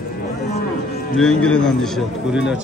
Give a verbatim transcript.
Yangiladan deyishyapti, ko'ringlar.